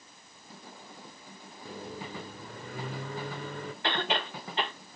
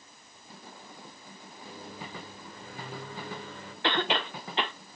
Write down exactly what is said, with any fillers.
(no speech)